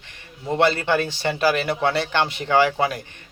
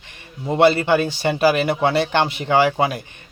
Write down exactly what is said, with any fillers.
mobile repairing centre এনে কনে কাম শিখা হয় কনে